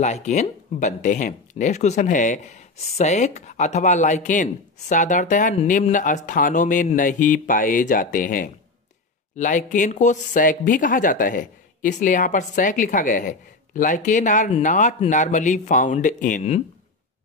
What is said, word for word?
Lichen बनते हैं। Next question है, सैक अथवा लाइकेन साधारणतया निम्न स्थानों में नहीं पाए जाते हैं। लाइकेन को सैक भी कहा जाता है, इसलिए यहां पर सैक लिखा गया है। Lichen are not normally found in